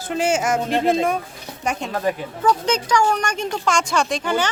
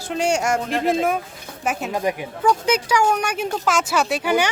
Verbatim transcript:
আসলে বিভিন্ন দেখেন প্রত্যেকটা ওড়না কিন্তু পাঁচ হাত এখানে